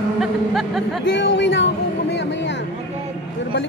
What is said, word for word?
Hindi, uwi na ako mamaya-maya. Pero balik